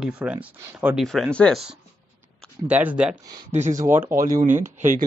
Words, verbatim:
difference or differences. That's that. This is what all you need. Hegel